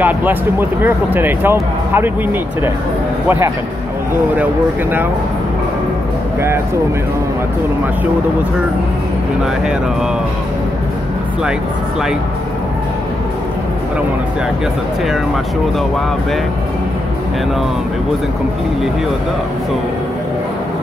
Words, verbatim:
God blessed him with a miracle today. Tell him, how did we meet today? What happened? I was over there working out. God told me, um, I told him my shoulder was hurting, and I had a, a slight, slight, I don't want to say, I guess a tear in my shoulder a while back, and um, it wasn't completely healed up. So